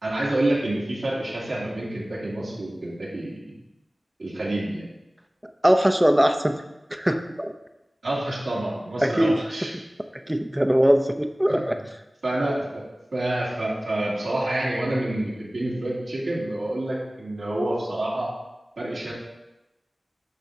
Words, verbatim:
انا عايز اقول لك ان في فرق شاسع ما بين كنتاكي مصر وكنتاكي الخليجي يعني. اوحش ولا احسن؟ اوحش طبعا، مصر اكيد. اوحش. اكيد انا بهزر. فانا ف... ف... فبصراحه يعني، وانا من محبين الفرايد تشيكن، بقول لك ان هو بصراحه فرق شاسع